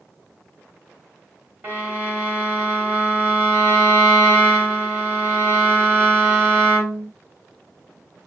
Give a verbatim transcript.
(no speech)